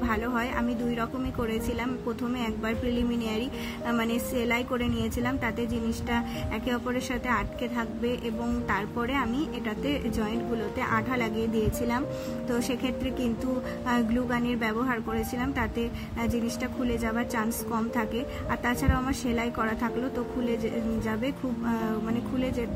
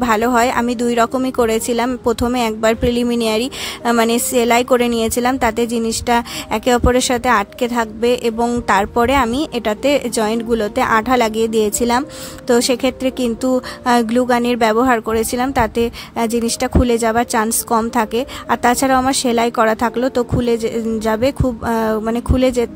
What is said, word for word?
ভালো হয়। আমি দুই রকমই করেছিলাম। প্রথমে একবার প্রিলিমিনারি মানে সেলাই করে নিয়েছিলাম, তাতে জিনিসটা একে অপরের সাথে আটকে থাকবে, এবং তারপরে আমি এটাতে জয়েন্টগুলোতে আঠা লাগিয়ে দিয়েছিলাম। তো সেক্ষেত্রে কিন্তু গ্লু গানের ব্যবহার করেছিলাম, তাতে জিনিসটা খুলে যাবার চান্স কম থাকে। আর তাছাড়াও আমার সেলাই করা থাকলো, তো খুলে যাবে খুব মানে খুলে যে